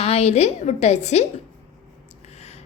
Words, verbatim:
Oil விட்டாச்சு.